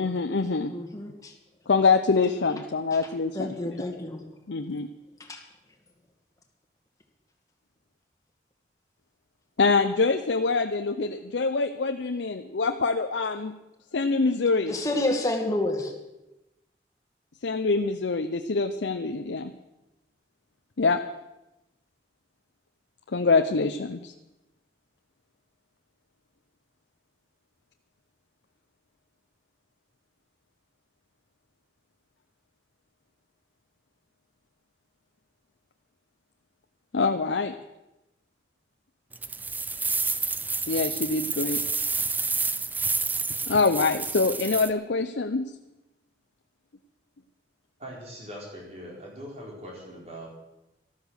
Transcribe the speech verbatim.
Mm-hmm, mm-hmm. Mm-hmm. Congratulations. Congratulations. Thank you. Thank you. Mm-hmm. And Joy said, where are they located? Joy, what, what do you mean? What part of um Saint Louis, Missouri? The city of Saint Louis. Saint Louis, Missouri. The city of Saint Louis, yeah. Yeah. Congratulations. All right. Yeah, she did great. All right. So, any other questions? Hi, this is Oscar here. I do have a question about